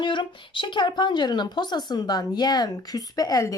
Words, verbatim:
Şeker pancarının posasından yem, küspe elde